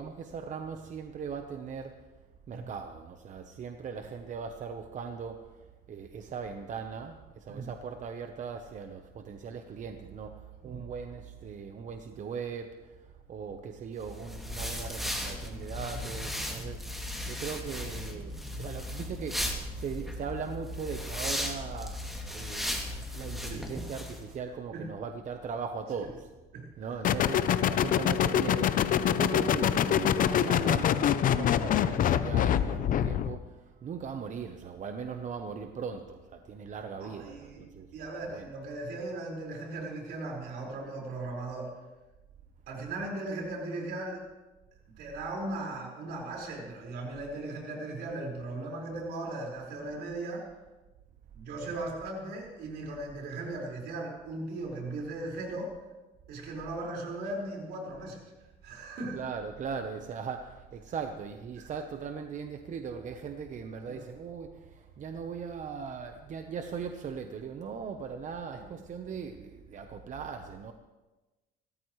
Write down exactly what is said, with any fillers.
Digamos que esa rama siempre va a tener mercado, ¿no? O sea, siempre la gente va a estar buscando eh, esa ventana, esa, esa puerta abierta hacia los potenciales clientes, ¿no? Un buen, este, un buen sitio web, o qué sé yo, un, una buena representación de datos. Entonces, yo creo que, bueno, viste que se, se habla mucho de que ahora eh, la inteligencia artificial como que nos va a quitar trabajo a todos, ¿no? Entonces, nunca va a morir, o sea, o al menos no va a morir pronto, o sea, tiene larga vida. Entonces, y a ver, lo que decía de la inteligencia artificial a otro amigo programador, al final la inteligencia artificial te da una, una base, pero yo a mí la inteligencia artificial, el problema que tengo ahora desde hace hora y media, yo sé bastante y ni con la inteligencia artificial un tío que empiece de cero es que no lo va a resolver ni en cuatro meses. Claro, claro, o sea, exacto, y, y está totalmente bien descrito, porque hay gente que en verdad dice, uy, ya no voy a, ya, ya soy obsoleto. Le digo, no, para nada, es cuestión de, de acoplarse, ¿no?